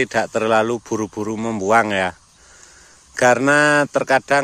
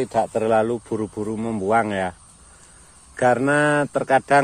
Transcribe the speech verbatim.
Tidak terlalu buru-buru membuang ya, karena terkadang